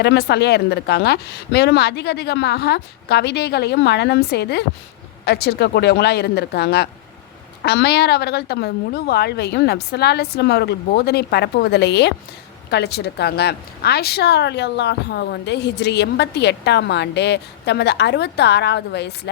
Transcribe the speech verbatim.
திறமைசாலியாக இருந்திருக்காங்க. மேலும் அதிக அதிகமாக கவிதைகளையும் மனனம் செய்து வச்சிருக்கக்கூடியவங்களாக இருந்திருக்காங்க. அம்மையார் அவர்கள் தமது முழு வாழ்வையும் நபி ஸல்லல்லாஹு அலைஹி வஸல்லம் அவர்கள் போதனை பரப்புவதிலேயே கழிச்சிருக்காங்க. ஆயிஷா ரலியல்லாஹு அன்ஹா வந்து ஹிஜ்ரி எண்பத்தி எட்டாம் ஆண்டு தமது அறுபத்தி ஆறாவது வயசில்